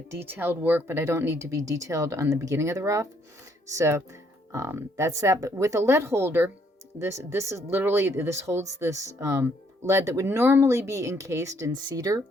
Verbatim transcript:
detailed work, but I don't need to be detailed on the beginning of the ruff. So um, that's that. But with a lead holder, this this is literally, this holds this um, lead that would normally be encased in cedar.